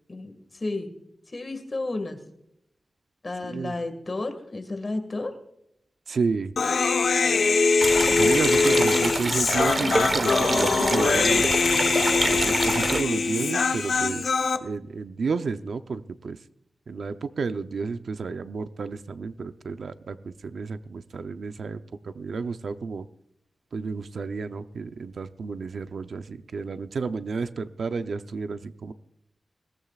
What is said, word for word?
Mm, sí, sí he visto unas. La, la Sí, de Thor, ¿esa es la de Thor? sí, sí, las otras son, son, son sencillas y ya, pero esa también es como de, es así como los dioses, pero pues en, en dioses, ¿no? Porque pues en la época de los dioses pues había mortales también, pero entonces la, la cuestión es esa, como estar en esa época, me hubiera gustado como, pues me gustaría, ¿no? Que entrar como en ese rollo así, que de la noche a la mañana despertara y ya estuviera así como